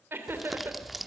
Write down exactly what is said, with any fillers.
(no speech)